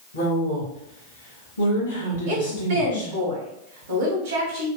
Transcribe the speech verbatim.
Raoul, learn how to distinguish. It's Ben's boy, the little chap she